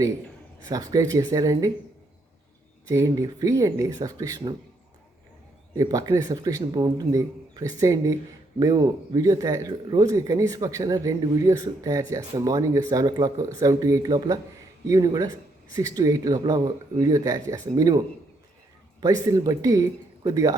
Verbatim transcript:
Subscribe చేశారండి? చేయండి, free అండి సబ్స్క్రిప్షను. ఈ పక్కనే సబ్స్క్రిప్షన్ ఉంటుంది, ప్రెస్ చేయండి. మేము వీడియో తయారు రోజుకి కనీస పక్షాన రెండు వీడియోస్ తయారు చేస్తాం. Morning seven oh clock seven to eight లోపల, ఈవినింగ్ కూడా సిక్స్ టు ఎయిట్ లోపల వీడియో తయారు చేస్తాం మినిమం. పరిస్థితులను బట్టి కొద్దిగా